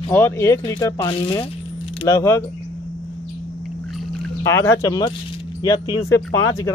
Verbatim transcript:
और एक लीटर पानी में लगभग आधा चम्मच या तीन से पाँच ग्राम